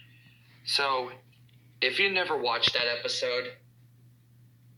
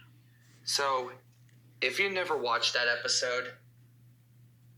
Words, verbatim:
So, if you never watched that episode,